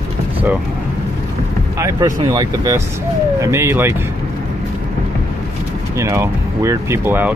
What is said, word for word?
So I personally like the vest. I may like, you know, weird people out